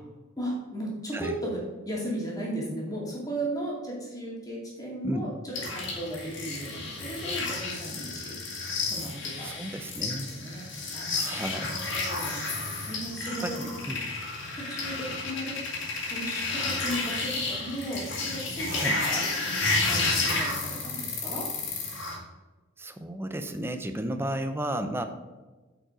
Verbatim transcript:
あ、もうちょはい。こっとの休みじゃないんですね。もうそこの、じゃ、中継地点うん。もちょっと観光ができるように、それでじゃ、にさんにち泊まってっそうですてことでね。すね。あ、はい。なるほど。ええ、それは、先にうん。途中で泊まる、その宿泊の場所とかも、それついてはい。から、あの、決められたんですか？そうですね、自分の場合は、ま